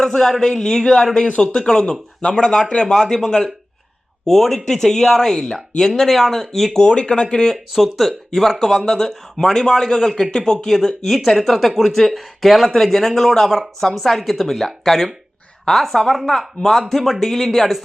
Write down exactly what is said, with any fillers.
കോൺഗ്രസ്സുകാരുടെയും ലീഗുകാരുടെയും സ്വത്തുക്കളൊന്നും നമ്മുടെ നാട്ടിലെ മാധ്യമങ്ങൾ ഓഡിറ്റ് ചെയ്യാറേ ഇല്ല. എങ്ങനെയാണ് ഈ കോടിക്കണക്കിന് സ്വത്ത് ഇവർക്ക് വന്നത്, മണിമാളികകൾ കെട്ടിപ്പൊക്കിയത്, ഈ ചരിത്രത്തെക്കുറിച്ച് കേരളത്തിലെ ജനങ്ങളോട് അവർ സംസാരിക്കത്തുമില്ല. കാര്യം ആ സവർണ മാധ്യമ ഡീലിൻ്റെ അടിസ്ഥാന